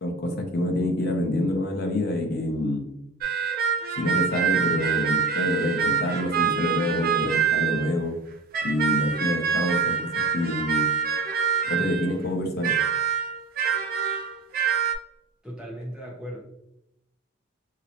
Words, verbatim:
son cosas que uno tiene que ir aprendiendo nomás en la vida y que mm, si no te sale, pero bueno, de intentarlo, si no sale de nuevo, de intentar de nuevo. Y al fin y al cabo son cosas que no te definen como persona. Totalmente de acuerdo.